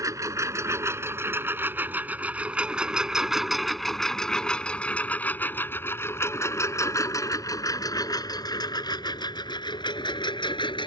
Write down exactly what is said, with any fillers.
(no speech)